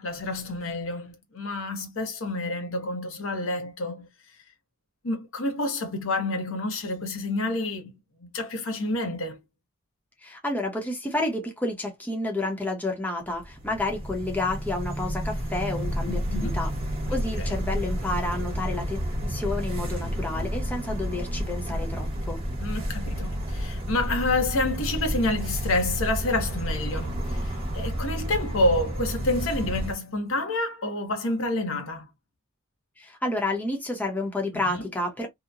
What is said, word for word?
La sera sto meglio, ma spesso me ne rendo conto solo a letto. M come posso abituarmi a riconoscere questi segnali già più facilmente? Allora, potresti fare dei piccoli check-in durante la giornata, magari collegati a una pausa caffè o un cambio attività. Così il Okay. cervello impara a notare la tensione in modo naturale senza doverci pensare troppo. Mhmm, ho capito. Ma, uhm, se anticipo i segnali di stress, la sera sto meglio. E con il tempo questa attenzione diventa spontanea o va sempre allenata? Allora, all'inizio serve un po' di Mh-mh. pratica, però